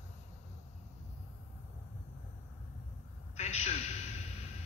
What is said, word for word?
Fashion.